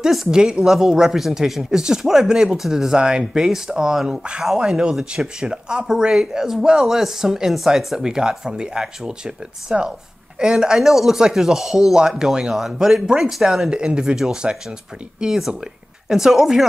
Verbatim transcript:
This gate level representation is just what I've been able to design based on how I know the chip should operate, as well as some insights that we got from the actual chip itself. And I know it looks like there's a whole lot going on, but it breaks down into individual sections pretty easily. And so over here